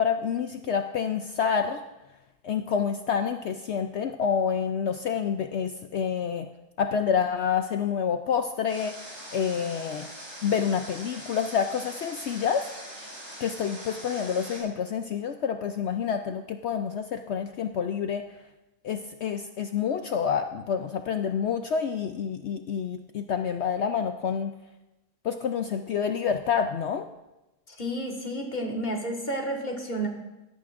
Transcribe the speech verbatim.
para ni siquiera pensar en cómo están, en qué sienten, o en, no sé, en, es, eh, aprender a hacer un nuevo postre, eh, ver una película, o sea, cosas sencillas, que estoy pues poniendo los ejemplos sencillos, pero pues imagínate lo que podemos hacer con el tiempo libre, es, es, es mucho, ah, podemos aprender mucho y, y, y, y, y también va de la mano con, pues, con un sentido de libertad, ¿no? Sí, sí, tien- me haces eh, reflexionar